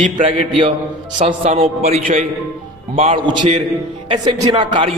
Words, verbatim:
private સંસ્થાનો પરિચય, બાળ ઉછેર, એસએમસીના કાર્યો